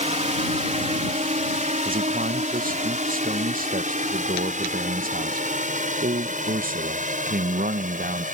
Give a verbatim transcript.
As he climbed the steep stone steps to the door of the Baron's house, old Ursula came running down